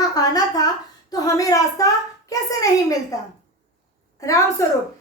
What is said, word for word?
आना था तो हमें रास्ता कैसे नहीं मिलता। राम स्वरूप